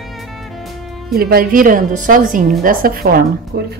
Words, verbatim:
Ele vai virando sozinho, dessa forma.